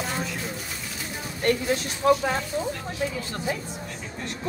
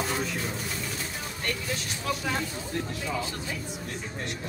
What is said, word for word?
Evidosje stroopwafel. Ik weet niet of je dat weet.